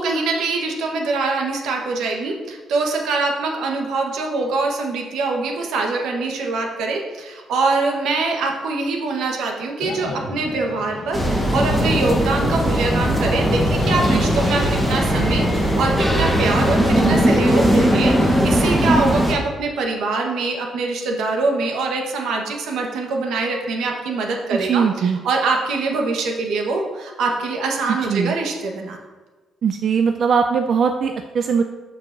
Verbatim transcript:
कहीं न कहीं रिश्तों में दरार आनी स्टार्ट हो जाएगी। तो सकारात्मक अनुभव जो होगा और स्मृतियाँ होगी वो साझा करनी शुरुआत करें। और मैं आपको यही बोलना चाहती हूँ कि जो अपने व्यवहार पर और अपने योगदान का मूल्यांकन करें। देखें कि आप रिश्तों में आप कितना समय और कितना प्यार और कितना सहयोग देते हैं। इससे क्या होगा कि आप अपने परिवार में, अपने रिश्तेदारों में और एक सामाजिक समर्थन को बनाए रखने में आपकी मदद जी, करेगा जी। और आपके लिए भविष्य के लिए वो आपके लिए आसान हो जाएगा जी। रिश्ते बनाना। जी, मतलब आपने बहुत ही अच्छे से मुझ